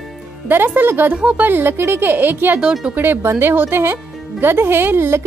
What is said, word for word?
दरअसल गधों पर लकड़ी के एक या दो टुकड़े बंधे होते हैं। गधे